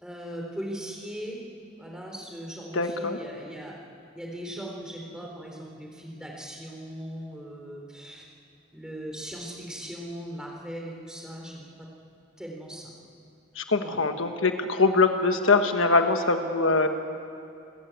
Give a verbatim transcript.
heu, policiers, voilà, ce genre de film. Il D'accord. y a il y a il y a des genres que j'aime pas, par exemple les films d'action, heu, le science-fiction, Marvel et tout ça, j'aime pas tellement ça. Je Voilà. comprends, donc les gros blockbusters, généralement, ça vous, heu